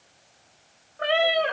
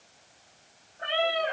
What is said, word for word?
(no speech)